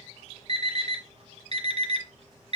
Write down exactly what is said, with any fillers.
(no speech)